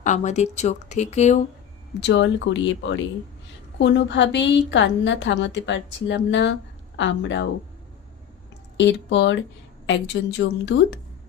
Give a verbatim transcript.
আমাদের চোখ থেকেও জল গড়িয়ে পড়ে। কোনোভাবেই কান্না থামাতে পারছিলাম না আমরাও। এরপর একজন যমদূত